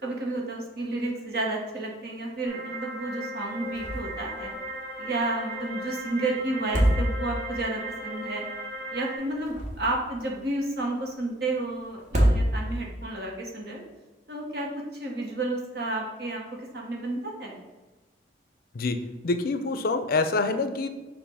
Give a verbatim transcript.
कभी-कभी होता है उसकी लिरिक्स ज़्यादा अच्छे लगते हैं या फिर मतलब वो जो सॉन्ग बीट होता है या मतलब जो सिंगर की वॉइस है वो आपको ज़्यादा पसंद है या फिर मतलब आप जब भी उस सॉन्ग को सुनते हो या कान में हेडफ़ोन लगा के सुन रहे हो, तो क्या कुछ विज़ुअल उसका आपके आँखों के सामने बनता है? जी, देखिए वो सॉन्ग ऐसा है ना कि